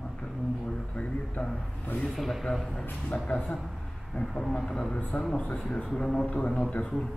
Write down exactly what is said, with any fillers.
Acá rumbo hay otra grieta, atraviesa la casa, la casa en forma transversal, no sé si de sur a norte o de norte a sur.